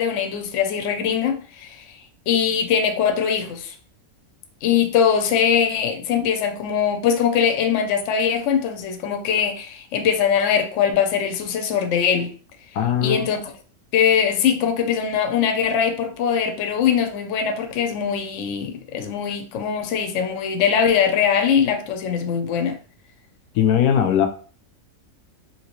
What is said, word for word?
de una industria así regringa y tiene cuatro hijos. Y todos se, se empiezan como, pues como que le- el man ya está viejo, entonces como que empiezan a ver cuál va a ser el sucesor de él. Y Ah, entonces, eh, sí, como que empieza una, una guerra ahí por poder, pero uy, no es muy buena porque es muy, es muy, ¿cómo se dice? Muy de la vida real y la actuación es muy buena. sí me habían hablado.